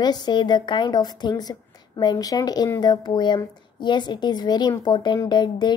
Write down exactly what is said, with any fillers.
say the kind of things mentioned in the poem. Yes, it is very important that they